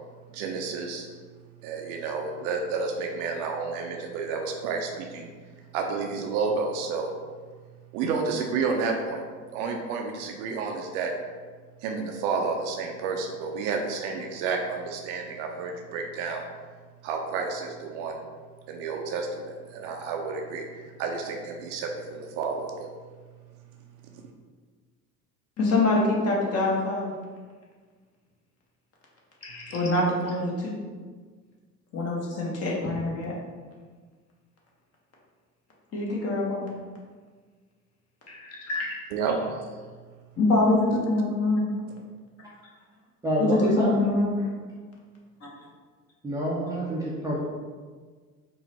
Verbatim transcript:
Genesis, uh, you know, let, let us make man in our own image. I believe that was Christ speaking. I believe he's Logos. So we don't disagree on that point. The only point we disagree on is that him and the Father are the same person, but we have the same exact understanding. I've heard you break down how Christ is the one in the Old Testament, and I, I would agree. I just think him he's separate from the Father. Can somebody kick out the Godfather? Or not the Clooney too? One of us is in the chat running her yet. Did you kick her out? Yep. Bobby, you took another room. Uh, you took something? No, I think it's